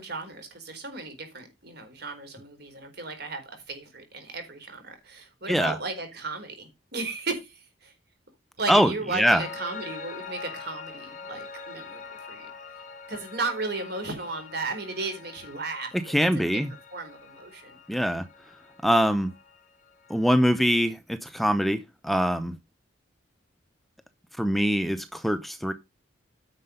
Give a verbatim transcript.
genres, 'cause there's so many different, you know, genres of movies, and I feel like I have a favorite in every genre. What about, Yeah. like, a comedy? Like, if Oh, you're watching yeah. a comedy, what would make a comedy, like, memorable for you? 'Cause it's not really emotional on that I mean, it is, it makes you laugh, It but can it's a be. different form of emotion. Yeah. Um, one movie, it's a comedy, um for me, it's Clerks three.